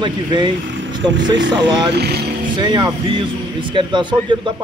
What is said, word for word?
Semana que vem, estamos sem salário, sem aviso, eles querem dar só o dinheiro da